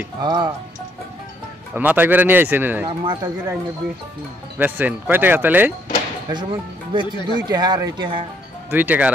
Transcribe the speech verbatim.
হ্যাঁ মাথা করে নিয়ে আইছেন না মাথা করে আইনে বেচছেন বেচছেন কয় টাকা তাহলে এসময় বেচছি দুই টাকা আর এই টাকা দুই টাকা